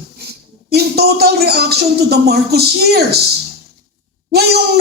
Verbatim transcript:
in total reaction to the Marcos years. Ngayong